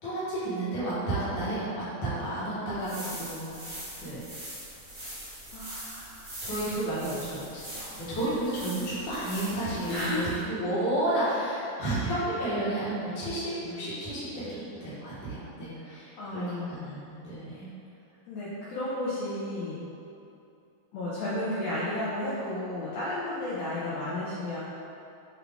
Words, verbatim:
또 한 집 있는데 왔다 갔다 해. 왔다가 안 왔다가 하는 식으로. 네. 저희 그 말고 없어요. 저희 근데 전주가 아니에요 사실. 워낙 평균 연령이 한 칠십, 육십, 칠십 대 될 것 같아요. 네. 아. 그러니까는 네. 근데 그런 곳이 뭐 젊은 그게 아니라고 해도 다른 분들이 나이가 많으시면